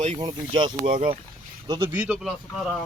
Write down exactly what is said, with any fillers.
ਬਾਈ ਹੁਣ ਦੂਜਾ ਸੂਆਗਾ ਦੁੱਧ ਵੀਹ ਤੋਂ ਪਲੱਸ ਤਾਂ ਆਰਾਮ